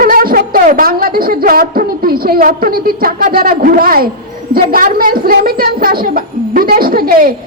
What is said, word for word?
সত্য বাংলাদেশের যে অর্থনীতি, সেই অর্থনীতির চাকা যারা ঘুরায়, যে গার্মেন্টস রেমিটেন্স আসে বিদেশ থেকে,